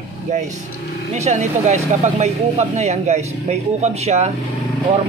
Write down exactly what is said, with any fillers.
Guys, minsan ito guys, kapag may ukab na yan guys, may ukab siya or